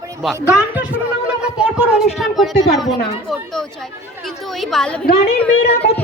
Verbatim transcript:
গানটা শুনে না হলে আমরা পরপর অনুষ্ঠান করতে পারবো না। কিন্তু এই গানের মেয়েরা